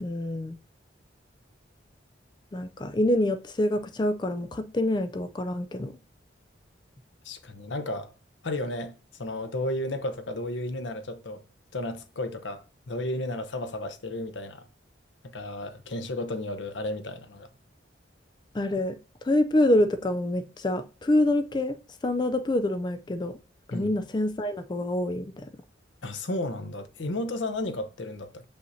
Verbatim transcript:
うん。なんか犬によって性格ちゃうからもう飼ってみないとわからんけど。確かになんかあるよね。そのどういう猫とかどういう犬ならちょっと人懐っこいとか、どういう犬ならサバサバしてるみたいな、なんか犬種ごとによるあれみたいなのが。あれ、トイプードルとかもめっちゃ、プードル系、スタンダードプードルもやけど、うん。みんな繊細な子が多いみたいな。あ、そうなんだ。妹さん何飼ってるんだったっけ？